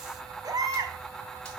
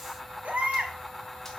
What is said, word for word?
(no speech)